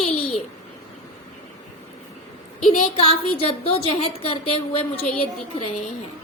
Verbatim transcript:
के लिए इन्हें काफी जद्दोजहद करते हुए मुझे ये दिख रहे हैं।